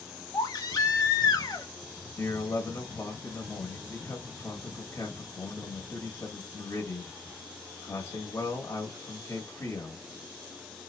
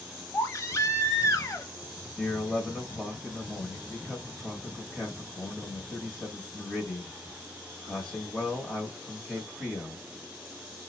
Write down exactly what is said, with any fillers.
Near eleven o'clock in the morning, we cut the Tropic of Capricorn on the thirty-seventh meridian, passing well out from Cape Frio.